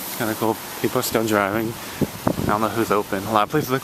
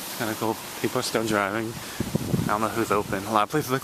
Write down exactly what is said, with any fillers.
Kind of cool. People are still driving. I don't know who's open. A lot of places are